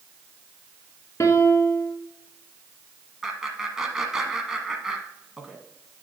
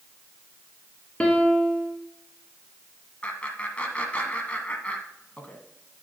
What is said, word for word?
Okay.